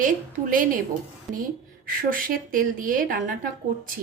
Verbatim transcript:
তুলে নেব। সর্ষের তেল দিয়ে রান্নাটা করছি।